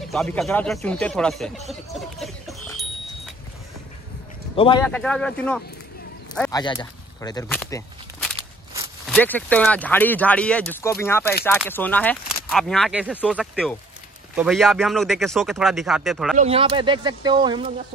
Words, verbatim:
तो अभी कचरा वचरा चुनते थोड़ा से। तो भाई कचरा वचरा चुनो। आजा आजा थोड़ा इधर घुसते हैं। देख सकते हो यहाँ झाड़ी झाड़ी है, जिसको भी यहाँ पे ऐसे आके सोना है आप यहाँ के ऐसे सो सकते हो। तो भैया अभी हम लोग देख के सो के थोड़ा दिखाते हैं। थोड़ा लोग यहाँ पे देख सकते हो हम लोग